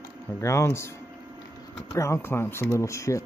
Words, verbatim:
Our grounds, ground clamp's a little shit.